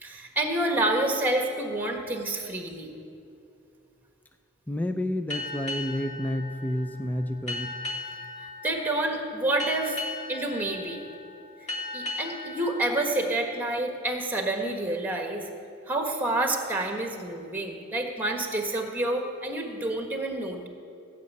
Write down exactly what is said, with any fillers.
and you allow yourself to want things freely. Maybe that's why late night feels magical. They turn what if into maybe. And you ever sit at night and suddenly realize how fast time is moving? Like months disappear and you don't even notice.